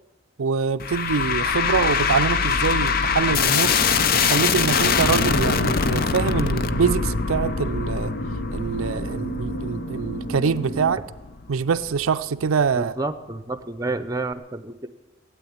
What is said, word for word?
وبتدي خبرة وبتعلمك ازاي تحلل الامور، بتخليك انك انت راجل يعني فاهم البيزكس بتاعت ال ال ال الكارير بتاعك، مش بس شخص كده. بالظبط بالظبط، زي زي ما انت بتقول كده.